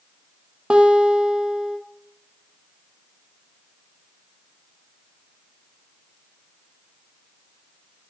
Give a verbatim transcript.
(no speech)